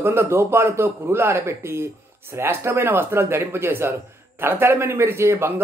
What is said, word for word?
సుగంధ ధూపాలతో కురులు ఆరబెట్టి శ్రేష్టమైన వస్త్రాలు ధరింపజేశారు. తలతలమని మెరిచే బంగారు